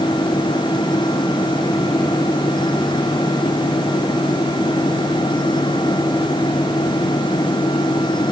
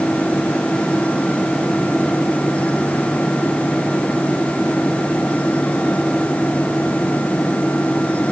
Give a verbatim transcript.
(no speech)